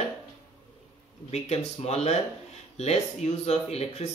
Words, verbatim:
become smaller, less use of electricity